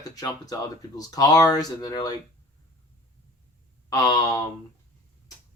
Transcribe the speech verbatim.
to jump into other people's cars, and then they're like, um,